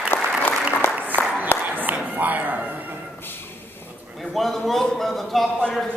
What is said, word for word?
Fire. We have one of the world, one of the top fighters.